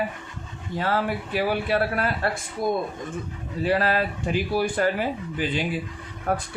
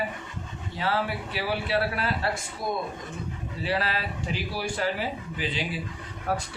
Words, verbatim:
यहाँ हमें केवल क्या रखना है, एक्स को लेना है, थ्री को इस साइड में भेजेंगे, एक्स